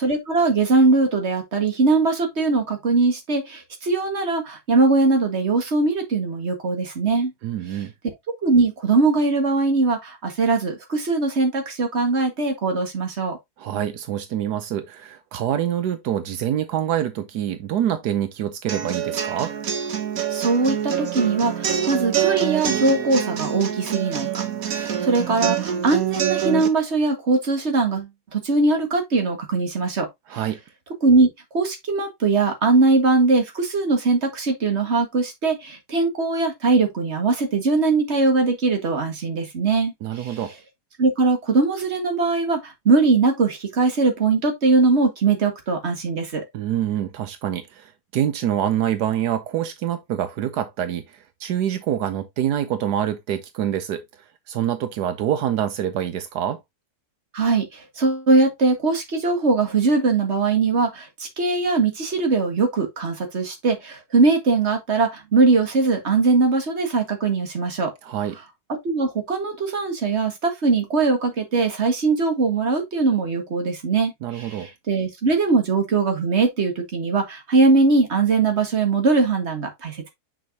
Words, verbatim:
それから下山ルートであったり、避難場所っていうのを確認して、必要なら山小屋などで様子を見るっていうのも有効ですね。うんうん。で、特に子供がいる場合には、焦らず複数の選択肢を考えて行動しましょう。はい、そうしてみます。代わりのルートを事前に考えるとき、どんな点に気をつければいいですか？そういった時には、まず距離や標高差が大きすぎないか、それから安全な避難場所や交通手段が途中にあるかっていうのを確認しましょう。はい。特に公式マップや案内板で複数の選択肢っていうのを把握して、天候や体力に合わせて柔軟に対応ができると安心ですね。なるほど。それから子供連れの場合は、無理なく引き返せるポイントっていうのも決めておくと安心です。うんうん、確かに。現地の案内板や公式マップが古かったり、注意事項が載っていないこともあるって聞くんです。そんな時はどう判断すればいいですか？はい。そうやって公式情報が不十分な場合には、地形や道しるべをよく観察して、不明点があったら無理をせず安全な場所で再確認をしましょう。はい。あとは他の登山者やスタッフに声をかけて最新情報をもらうっていうのも有効ですね。なるほど。で、それでも状況が不明っていう時には、早めに安全な場所へ戻る判断が大切